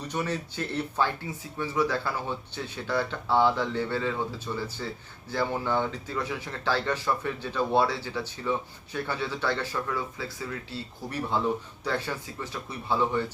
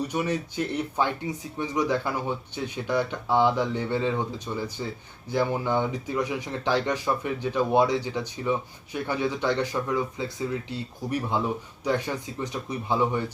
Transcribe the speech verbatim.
দুজনের যে এই ফাইটিং সিকোয়েন্সগুলো দেখানো হচ্ছে সেটা একটা আলাদা লেভেলের হতে চলেছে। যেমন ঋত্বিক রোশনের সঙ্গে টাইগার শ্রফের যেটা ওয়ারে যেটা ছিল, সেখানে যেহেতু টাইগার শ্রফেরও ফ্লেক্সিবিলিটি খুবই ভালো, তো অ্যাকশন সিকোয়েন্সটা খুবই ভালো হয়েছে।